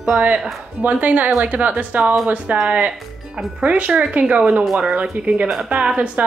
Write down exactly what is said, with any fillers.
But one thing that I liked about this doll was that I'm pretty sure it can go in the water. Like you can give it a bath and stuff.